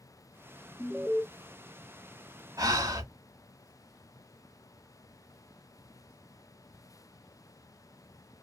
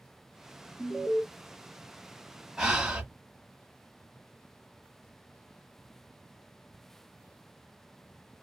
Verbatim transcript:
(no speech)